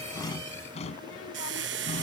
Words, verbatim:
(no speech)